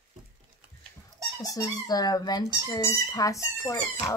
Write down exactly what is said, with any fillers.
This is the Venture Passport palette.